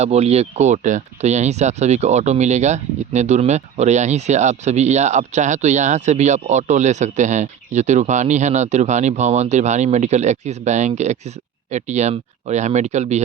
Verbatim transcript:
बोलिए कोट। तो यहीं से आप सभी को ऑटो मिलेगा इतने दूर में, और यहीं से आप सभी या आप चाहें तो यहाँ से भी आप ऑटो ले सकते हैं। जो तिरुभानी है ना, तिरुभानी भवन, तिरुभानी medical, axis bank, axis ATM, और यहाँ मेडिकल भी है।